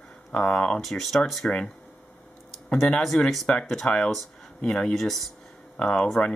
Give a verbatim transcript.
uh, onto your start screen. And then, as you would expect, the tiles, you know, you just uh, over on